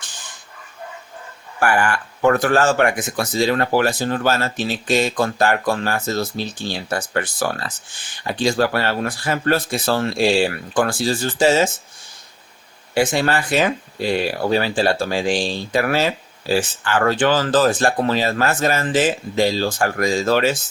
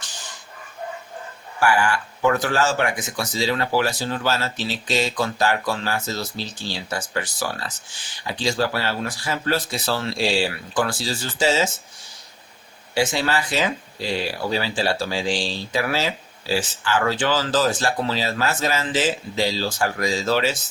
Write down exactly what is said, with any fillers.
Para, por otro lado, para que se considere una población urbana, tiene que contar con más de dos mil quinientas personas. Aquí les voy a poner algunos ejemplos que son eh, conocidos de ustedes. Esa imagen, eh, obviamente la tomé de internet, es Arroyo Hondo, es la comunidad más grande de los alrededores